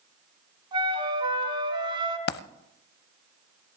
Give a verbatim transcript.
(no speech)